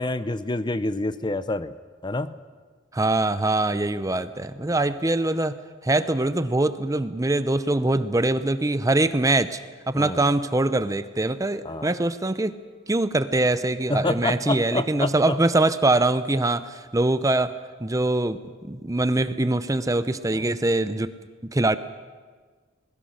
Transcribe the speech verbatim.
हैं घिस घिस के घिस घिस के, ऐसा नहीं है ना। हाँ हाँ, यही बात है। मतलब आईपीएल मतलब है तो बड़े, तो बहुत मतलब मेरे दोस्त लोग बहुत बड़े, मतलब कि हर एक मैच अपना हाँ काम छोड़ कर देखते हैं। मतलब मैं हाँ सोचता हूँ कि क्यों करते हैं ऐसे, कि मैच ही है। लेकिन सब अब मैं समझ पा रहा हूँ कि हाँ, लोगों का जो मन में इमोशंस है वो किस तरीके से जो खिलाड़ी